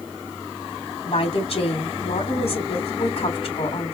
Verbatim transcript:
Neither Jane nor Elizabeth were comfortable on